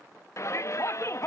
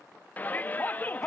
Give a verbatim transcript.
(no speech)